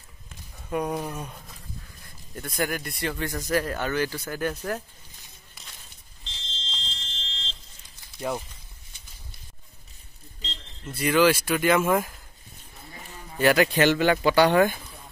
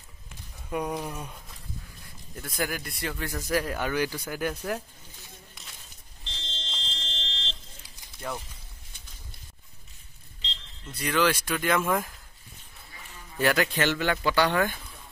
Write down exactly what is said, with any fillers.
এইটো সাইডে DC office আছে আৰু এইটো সাইডে আছে যাও জিৰো ষ্টেডিয়াম হয় ইয়াতে খেলবিলাক পতা হয়